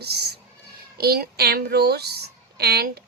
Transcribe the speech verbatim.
in Ambrose and